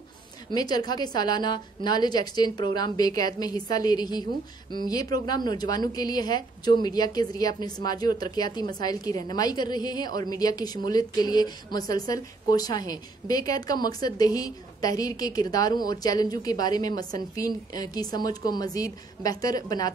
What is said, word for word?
मैं चरखा के सालाना नॉलेज एक्सचेंज प्रोग्राम बेकैद में हिस्सा ले रही हूँ। ये प्रोग्राम नौजवानों के लिए है जो मीडिया के जरिए अपने समाजी और तरक्याती मसाइल की रहनुमाई कर रहे हैं और मीडिया की शमूलियत के लिए मुसलसल कोशा हैं। बेकैद का मकसद दही तहरीर के किरदारों और चैलेंजों के बारे में मुसन्निफीन की समझ को मजीद बेहतर बनाता